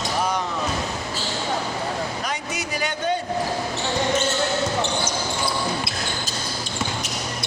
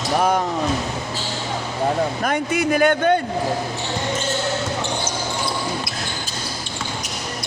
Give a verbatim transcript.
Lang. nineteen eleven.